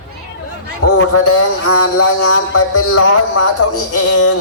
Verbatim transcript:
ผู้แสดงอ่านรายงานไปเป็นร้อยมาเท่านี้เอง